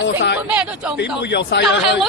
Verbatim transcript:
成本咩都做唔到，但係我